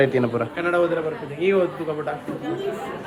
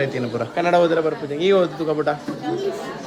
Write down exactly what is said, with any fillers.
ಆಯ್ತೇನ ಪೂರ ಕನ್ನಡ ಓದಿರ ಬರ್ಬೋದು ಈಗ ಓದುದು ಕಪಟ